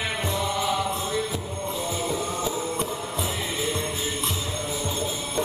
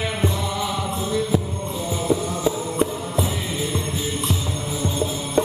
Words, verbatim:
(no speech)